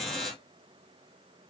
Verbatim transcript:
(no speech)